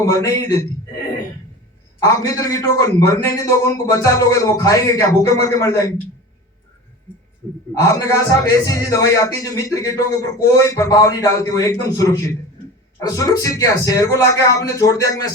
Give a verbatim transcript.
मरने ही नहीं देती। आप मित्र कीटों को मरने नहीं दोगे, उनको बचा लोगे तो वो खाएंगे क्या? भूखे मर के मर जाएंगे। आपने कहा साहब ऐसी ऐसी दवाई आती है जो मित्र कीटों के ऊपर कोई प्रभाव नहीं डालती, वो एकदम सुरक्षित है। अरे सुरक्षित क्या, शहर को लाके आपने छोड़ दिया कि मैं